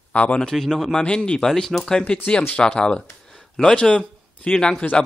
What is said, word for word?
Aber natürlich noch mit meinem Handy, weil ich noch keinen P C am Start habe. Leute, vielen Dank fürs Abonnieren.